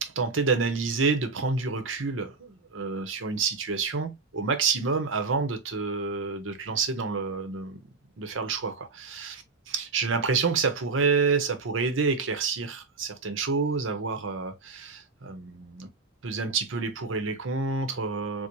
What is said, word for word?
tenter d'analyser, de prendre du recul, heu, sur une situation au maximum avant de te de te lancer dans le de de faire le choix, quoi. J'ai l'impression que ça pourrait ça pourrait aider à éclaircir certaines choses, avoir, heu, hem, peser un petit peu les pour et les contre, heu